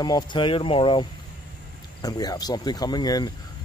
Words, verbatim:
I'm off today or tomorrow, and we have something coming in